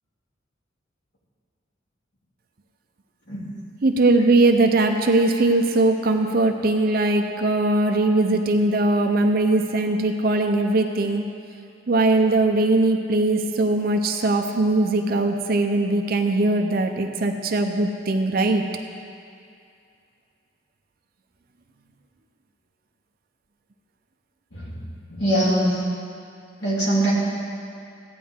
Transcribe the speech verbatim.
It will be that actually feels so comforting, like uh, revisiting the memories and recalling everything. While the rainy plays so much soft music outside, when we can hear that, it's such a good thing, right? Yeah, like sometimes